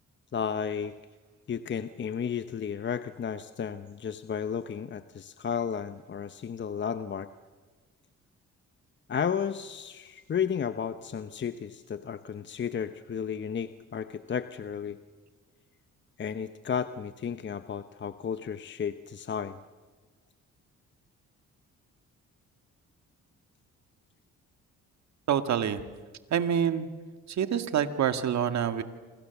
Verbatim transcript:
Like, you can immediately recognize them just by looking at the skyline or a single landmark. I was reading about some cities that are considered really unique architecturally, and it got me thinking about how culture shape design. Totally. I mean, cities like Barcelona